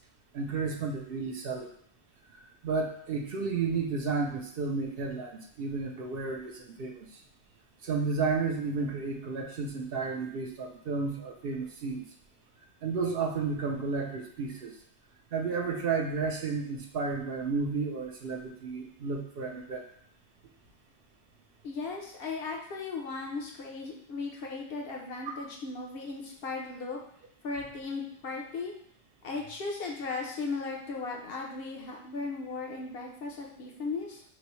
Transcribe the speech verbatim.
and charisma that really sell it. But a truly unique design can still make headlines, even if the wearer isn't famous. Some designers even create collections entirely based on films or famous scenes, and those often become collector's pieces. Have you ever tried dressing inspired by a movie or a celebrity look for an event? Yes, I actually once crea- recreated a vintage movie inspired look for a themed party. I chose a dress similar to what Audrey Hepburn wore in Breakfast at Tiffany's.